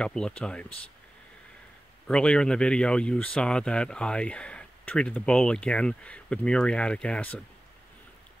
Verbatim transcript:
a couple of times. Earlier in the video you saw that I treated the bowl again with muriatic acid.